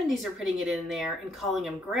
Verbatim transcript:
seventies are putting it in there and calling them great.